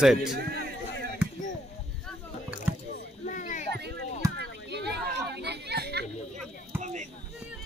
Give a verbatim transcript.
Set.